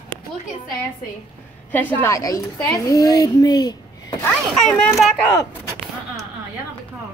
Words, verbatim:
Look at Sassy. Sassy's like, are you feed me? Hey man, back up. Uh uh uh. Y'all don't be calm.